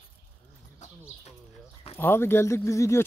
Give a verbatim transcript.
Abi geldik bir video